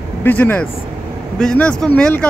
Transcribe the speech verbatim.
business business तो mail का